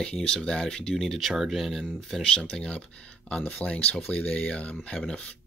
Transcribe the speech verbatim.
making use of that if you do need to charge in and finish something up on the flanks. Hopefully they um, have enough